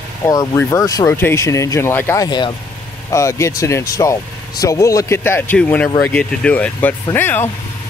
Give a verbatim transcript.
or reverse rotation engine like I have uh, gets it installed. So we'll look at that too whenever I get to do it. But for now,